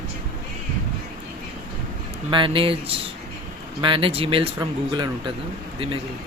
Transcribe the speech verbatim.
manage manage emails from Google అని ఉంటుంది, దీని మీద